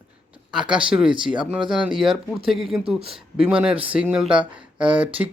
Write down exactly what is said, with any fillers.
আকাশে রয়েছি। আপনারা জানেন এয়ারপোর্ট থেকে কিন্তু বিমানের সিগন্যালটা ঠিক